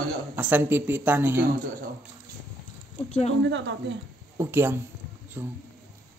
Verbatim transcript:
Asan pipitan nih. Ukiang. Ukiang. So.